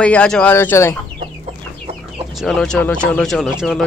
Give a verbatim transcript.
भाई आ जाओ आ जाओ, चलें। चलो चलो चलो चलो चलो